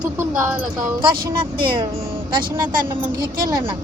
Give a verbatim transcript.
चुकून गावाला गाव काशीनाथ ते काशीनाथांना मग हे केलं ना